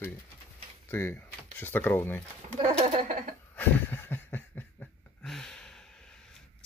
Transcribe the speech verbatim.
Ты, ты чистокровный.